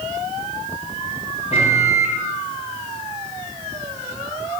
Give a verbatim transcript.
(no speech)